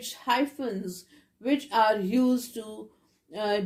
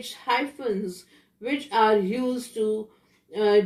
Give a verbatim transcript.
hyphens which are used to uh,